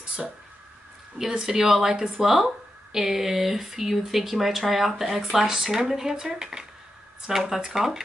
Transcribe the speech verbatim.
So give this video a like as well if you think you might try out the X Lash Serum Enhancer. It's not what that's called.